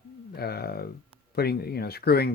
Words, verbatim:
uh, putting, you know, screwing